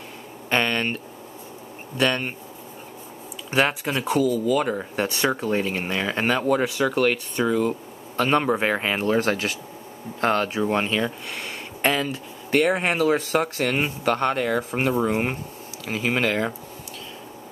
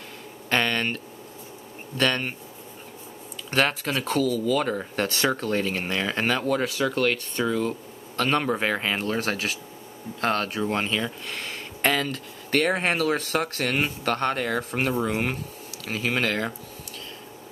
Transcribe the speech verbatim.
and then that's going to cool water that's circulating in there, and that water circulates through a number of air handlers. I just uh, drew one here, and the air handler sucks in the hot air from the room and the humid air,